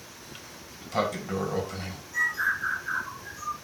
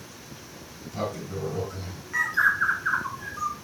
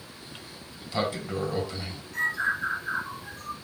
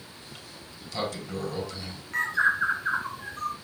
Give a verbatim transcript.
pocket door opening.